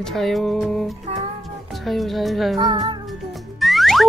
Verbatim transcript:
자요 자요 자요 자요